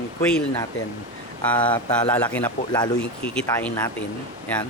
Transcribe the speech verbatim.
quail natin. At uh, lalaki na po lalo yung kikitain natin. Yan.